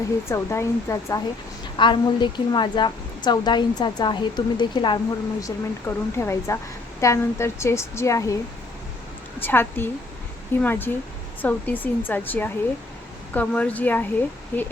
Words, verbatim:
हे चौदा इंचाचं आहे. आर्महोल देखील माझा चौदा इंचाचा आहे. तुम्ही देखील आर्महोल मेजरमेंट करून ठेवायचा. त्यानंतर चेस्ट जी आहे, छाती ही माझी चौतीस इंचाची आहे. कमर जी आहे ही